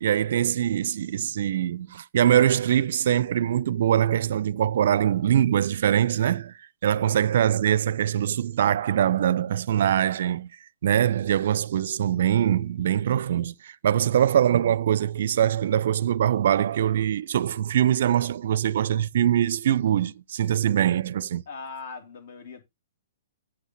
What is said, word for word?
E aí tem esse, esse, esse... E a Meryl Streep sempre muito boa na questão de incorporar lin- línguas diferentes, né? Ela consegue trazer essa questão do sotaque da, da- do personagem, né? De algumas coisas que são bem, bem profundos. Mas você estava falando alguma coisa aqui, só acho que ainda foi sobre o Barro Bale que eu li... Sobre filmes emocionantes, que você gosta de filmes feel good, sinta-se bem, tipo assim. Ah, na maioria